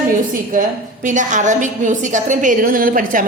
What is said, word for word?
music, പിന്നെ Arabic music, അത്രയും പേരുകൾ നിങ്ങൾ പഠിച്ചാൽ